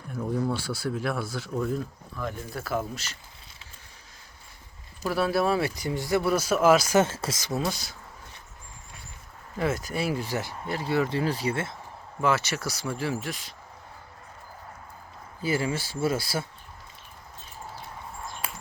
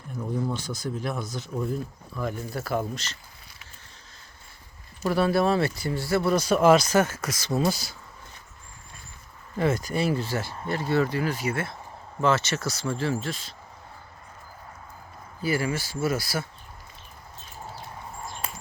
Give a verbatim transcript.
Yani oyun masası bile hazır oyun halinde kalmış. Buradan devam ettiğimizde burası arsa kısmımız. Evet, en güzel yer gördüğünüz gibi. Bahçe kısmı dümdüz. Yerimiz burası.